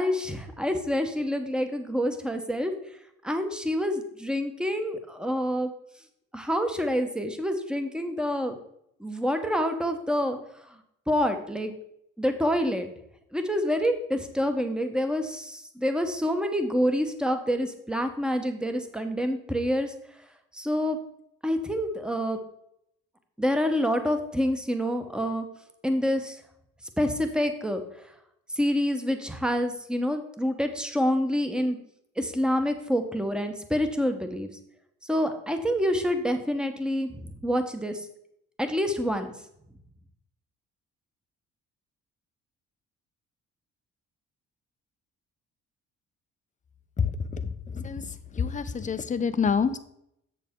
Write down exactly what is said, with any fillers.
And sh- I swear she looked like a ghost herself. And she was drinking, uh, how should I say? She was drinking the water out of the pot, like the toilet, which was very disturbing. Like there was there was so many gory stuff. There is black magic. There is condemned prayers. So I think uh, there are a lot of things, you know, uh, in this specific uh, series which has, you know, rooted strongly in Islamic folklore and spiritual beliefs. So I think you should definitely watch this at least once. Since you have suggested it now,